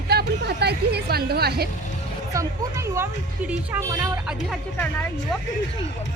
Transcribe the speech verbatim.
आता आपण पाहताय की हे बांधव आहेत. संपूर्ण युवा पिढीच्या मनावर अधिराज्य करणाऱ्या युवा पिढीचे युवक